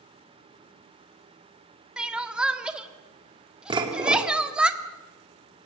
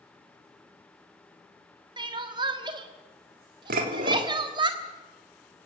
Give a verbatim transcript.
They don't love me. They don't love me.